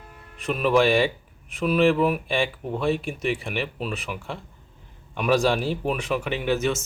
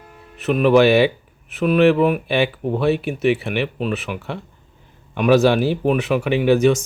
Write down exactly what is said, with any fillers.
শূন্য বাই এক, শূন্য এবং এক উভয়ই কিন্তু এখানে পূর্ণ সংখ্যা। আমরা জানি পূর্ণ সংখ্যার ইংরেজি হচ্ছে